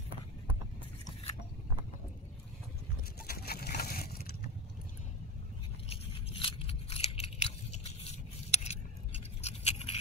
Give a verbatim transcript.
(no speech)